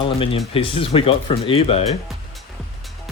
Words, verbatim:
aluminium pieces we got from eBay.